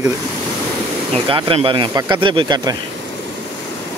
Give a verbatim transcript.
இருக்குது. உங்களுக்கு காட்டுறேன் பாருங்கள், பக்கத்துலேயே போய் காட்டுறேன்.